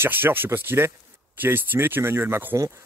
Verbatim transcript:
chercheur, je sais pas ce qu'il est, qui a estimé qu'Emmanuel Macron